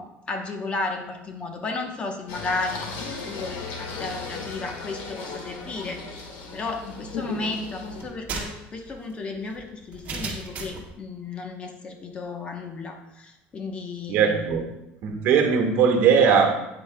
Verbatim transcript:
agevolare in qualche modo. Poi non so se magari a questo possa servire, però in questo momento, a questo, per, questo punto del mio percorso di studi, dico che mh, non mi è servito a nulla. Quindi ecco, confermi un po' l'idea